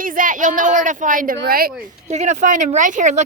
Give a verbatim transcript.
he's at, you'll know where to find him, exactly. Right? You're going to find him right here. Look.